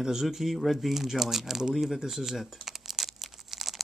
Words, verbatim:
The Zuki Red Bean Jelly. I believe that this is it.